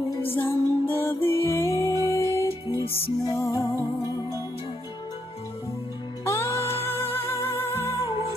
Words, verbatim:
Under the April snow